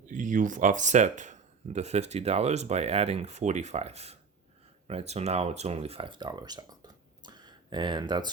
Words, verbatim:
you've offset the fifty dollars by adding forty-five, right? So now it's only five dollars out. And that's